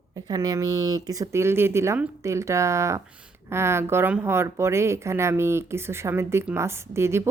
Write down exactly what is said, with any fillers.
এখানে আমি কিছু তেল দিয়ে দিলাম। তেলটা গরম হওয়ার পরে এখানে আমি কিছু সামুদ্রিক মাছ দিয়ে দিব।